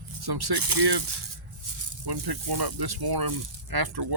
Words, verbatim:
some sick kids. Went and picked one up this morning after work.